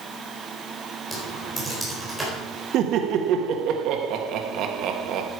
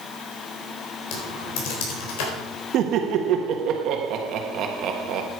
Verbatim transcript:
(no speech)